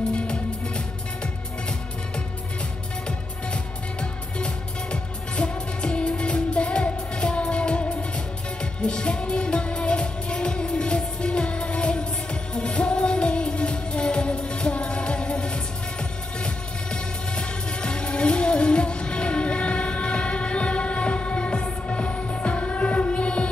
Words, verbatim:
Tucked in the dark, you're shining my endless nights. I'm falling apart. I will